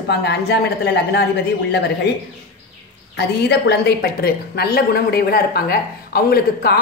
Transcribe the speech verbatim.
இருப்பாங்க. அஞ்சாம் இடத்துல லக்னாதிபதி உள்ளவர்கள் அதீத குழந்தை பற்று, நல்ல குணமுடையவர்களா இருப்பாங்க. அவங்களுக்கு